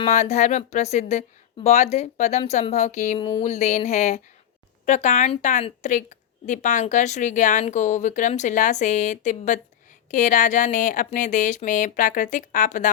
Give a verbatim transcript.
धर्म प्रसिद्ध बौद्ध पद्मसंभव की मूल देन है। प्रकांड तांत्रिक दीपांकर श्री ज्ञान को विक्रमशिला से तिब्बत के राजा ने अपने देश में प्राकृतिक आपदाओं